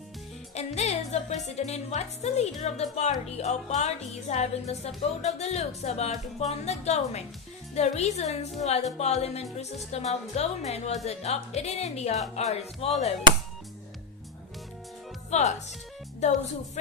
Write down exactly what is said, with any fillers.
In this, the President invites the leader of the party or parties having the support of the Lok Sabha to form the government. The reasons why the parliamentary system of government was adopted in India are as follows. First, those who